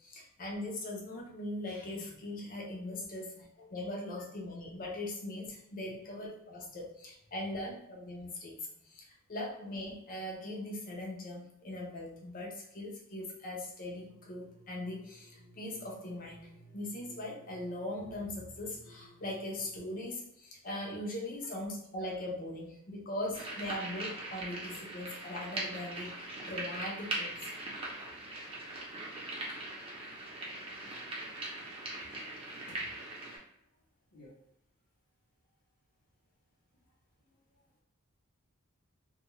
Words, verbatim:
And this does not mean like a skilled investors never lost the money, but it means they recover faster and learn from the mistakes. Luck may uh, give the sudden jump in a wealth, but skills gives us steady growth and the peace of the mind. This is why a long-term success like a stories uh, usually sounds like a boring because they are built on the disciplines rather than the dramatic wins.